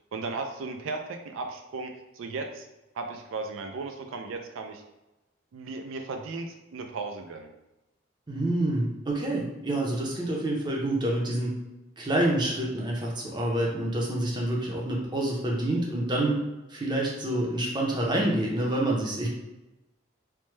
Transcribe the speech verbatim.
Und dann hast du einen perfekten Absprung. So, jetzt habe ich quasi meinen Bonus bekommen, jetzt kann ich mir, mir verdient eine Pause gönnen. Hm, okay. Ja, also das klingt auf jeden Fall gut, da mit diesen kleinen Schritten einfach zu arbeiten und dass man sich dann wirklich auch 'ne Pause verdient und dann vielleicht so entspannter reingeht, ne, wenn man sich sieht.